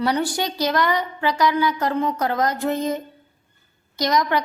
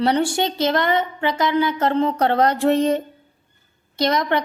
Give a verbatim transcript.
મનુષ્ય કેવા પ્રકારના કર્મો કરવા જોઈએ, કેવા